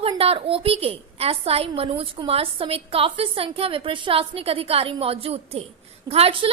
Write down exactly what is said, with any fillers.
भंडार ओपी के एसआई मनोज कुमार समेत काफी संख्या में प्रशासनिक अधिकारी मौजूद थे। घाटशिला